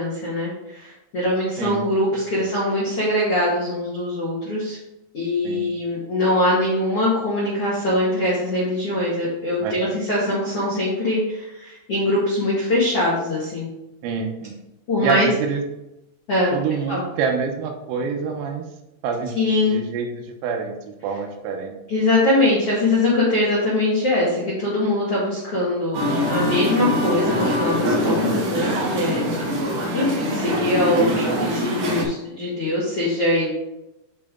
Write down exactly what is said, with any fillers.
Né, geralmente são Sim. grupos que eles são muito segregados uns dos outros, Sim. e não há nenhuma comunicação entre essas religiões, eu eu tenho a Aham. sensação que são sempre em grupos muito fechados, assim. Sim, sim. Por E às mais vezes eles hã, todo pode mundo falar. quer a mesma coisa, mas fazem de Sim. jeitos diferentes, de formas diferentes. Exatamente, a sensação que eu tenho é exatamente essa, que todo mundo tá buscando a mesma coisa no final das contas, né, que é, enfim, seguir a os princípios de Deus, seja ele